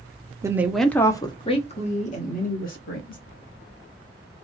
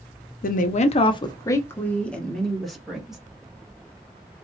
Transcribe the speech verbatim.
Then they went off with great glee and many whisperings.